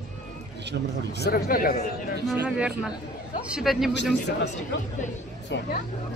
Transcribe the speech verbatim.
сорок два, наверное. Считать не будем.